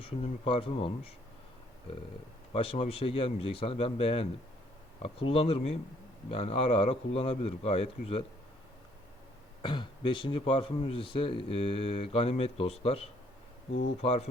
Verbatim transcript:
düşündüğüm bir parfüm olmuş. Ee, başıma bir şey gelmeyecek sana, ben beğendim. Ha, kullanır mıyım? Yani ara ara kullanabilirim. Gayet güzel. Beşinci parfümümüz ise e, Ganimet dostlar. Bu parfüm